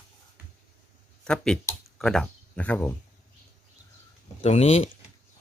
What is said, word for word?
ถ้าปิดก็ดับนะครับผมตรงนี้